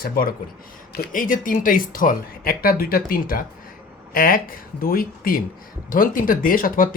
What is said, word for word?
আচ্ছা বড় করি। তো এই যে তিনটা স্থল, একটা দুইটা তিনটা, এক দুই তিন, ধরুন তিনটা দেশ অথবা